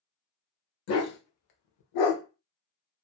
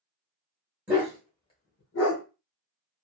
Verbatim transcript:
(no speech)